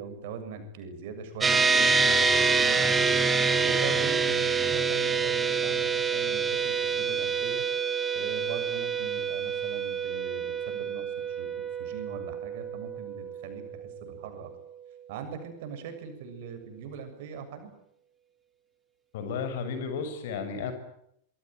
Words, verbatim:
لو انت وزنك زياده شويه برضه ممكن يبقى مثلا بتسبب نقص اكسجين ولا حاجه، فممكن تخليك تحس بالحر اكتر. عندك انت مشاكل في ال- في الجيوب الانفيه او حاجه؟ والله يا حبيبي بص، يعني انا